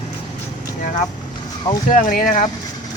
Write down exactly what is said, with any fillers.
เนี่ยครับห้องเครื่องนี้นะครับ